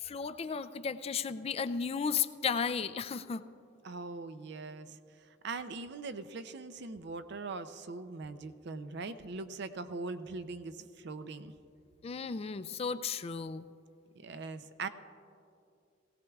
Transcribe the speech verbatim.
Floating architecture should be a new style. Oh, yes. And even the reflections in water are so magical, right? Looks like a whole building is floating. Mm-hmm, so true. Yes. And